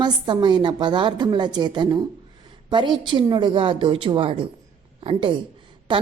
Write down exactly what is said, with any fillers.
సమస్తమైన పదార్థముల చేతను పరిచ్ఛిన్నుడుగా దోచువాడు. అంటే